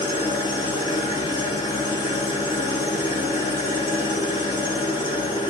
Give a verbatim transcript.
(no speech)